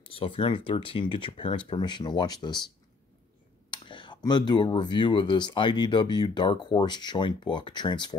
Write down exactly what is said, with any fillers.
So if you're under thirteen, get your parents' permission to watch this. I'm going to do a review of this I D W Dark Horse Joint Book Transform.